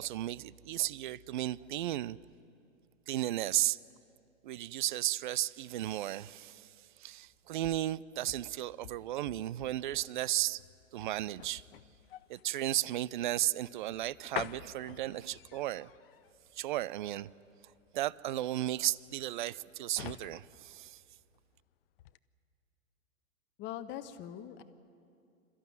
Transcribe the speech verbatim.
also makes it easier to maintain cleanliness, which reduces stress even more. Cleaning doesn't feel overwhelming when there's less to manage. It turns maintenance into a light habit rather than a chore. Chore, I mean. That alone makes daily life feel smoother. Well, that's true.